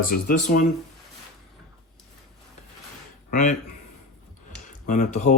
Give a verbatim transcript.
This is this one, right? Line up the hole.